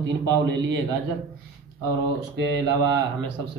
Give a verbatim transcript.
तीन पाव ले लिए गाजर और उसके अलावा हमें सबसे